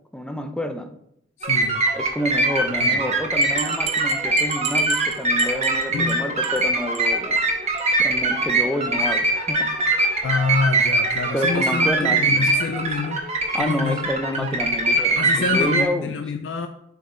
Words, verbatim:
con una mancuerna. Sí. Es como mejor, me da mejor. O también hay una máquina en ciertos gimnasios que también lo dejan de peso muerto, pero no, en el que yo voy no hay. Ah, ya, claro. Pero sí, con mancuerna. No sé si es lo mismo. Ah, no, es que hay unas máquinas muy diferentes. Así sea de, de la misma